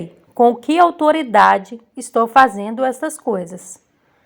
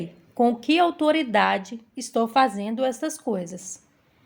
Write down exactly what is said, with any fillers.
Com que autoridade estou fazendo essas coisas?